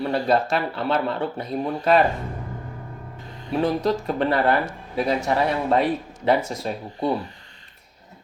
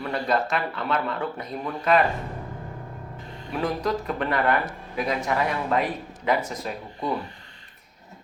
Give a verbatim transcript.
menegakkan amar ma'ruf nahi munkar, menuntut kebenaran dengan cara yang baik dan sesuai hukum,